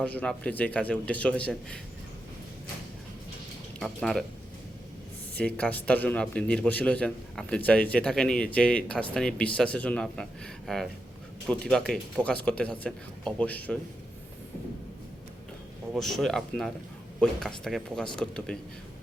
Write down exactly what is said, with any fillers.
জন্য আপনি যে কাজে উদ্দেশ্য হয়েছেন, আপনার যে কাজটার জন্য আপনি নির্ভরশীল হয়েছেন, আপনি যাই যেটাকে নিয়ে যে কাজটা নিয়ে বিশ্বাসের জন্য আপনার প্রতিভাকে প্রকাশ করতে চাচ্ছেন, অবশ্যই অবশ্যই আপনার ওই কাজটাকে প্রকাশ করতে হবে।